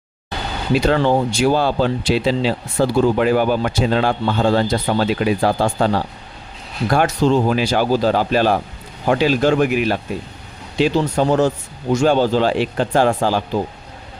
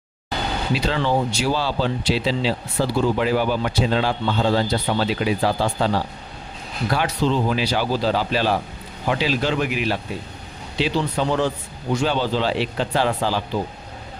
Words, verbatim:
मित्रांनो, जेव्हा आपण चैतन्य सद्गुरू बडेबाबा मच्छिंद्रनाथ महाराजांच्या समाधीकडे जात असताना घाट सुरू होण्याच्या अगोदर आपल्याला हॉटेल गर्भगिरी लागते. तेथून समोरच उजव्या बाजूला एक कच्चा रस्ता लागतो.